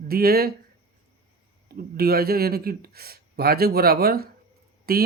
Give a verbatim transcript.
दिए डिवाइजर यानी कि भाजक बराबर तीन